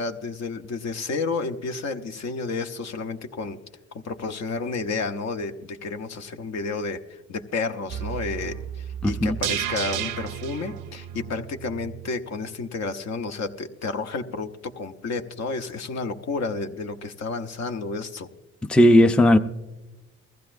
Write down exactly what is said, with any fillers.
Desde, el- desde cero empieza el diseño de esto solamente con, con proporcionar una idea, ¿no? De, de queremos hacer un video de, de perros, ¿no? Eh, y que Ujú. aparezca un perfume y prácticamente con esta integración, o sea, te, te arroja el producto completo, ¿no? Es, es una locura de, de lo que está avanzando esto. Sí, es una